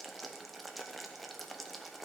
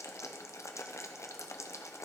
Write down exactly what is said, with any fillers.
(no speech)